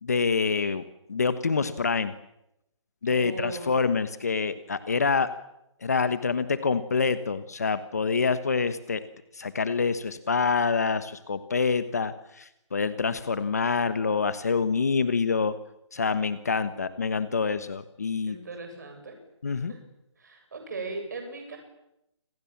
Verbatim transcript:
de, de Optimus Prime, de Transformers, que ah, era, era literalmente completo. O sea, podías pues te- te- sacarle su espada, su escopeta, poder transformarlo, hacer un híbrido. O sea, me encanta, me encantó eso. Y Interesante. ujú, Ok, en mi caso.